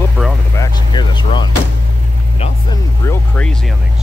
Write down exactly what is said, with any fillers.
Flip around to the back and hear this run. Nothing real crazy on the